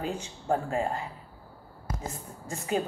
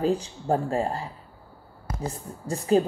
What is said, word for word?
दस्तावेज बन गया है, जिस जिसके